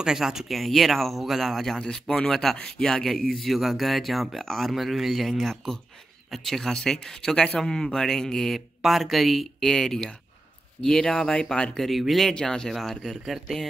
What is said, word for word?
कैसे आ चुके हैं, ये रहा होगा लाला जहाँ से स्पॉन हुआ था। ये आ गया इजी होगा घर, जहाँ पे आर्मर भी मिल जाएंगे आपको अच्छे खासे। तो कैसे हम बढ़ेंगे पारकरी एरिया, ये रहा भाई पारकरी विलेज, जहाँ से बाहर घर करते हैं।